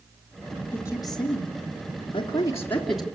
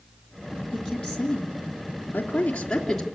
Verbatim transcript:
He kept saying, "I quite expected to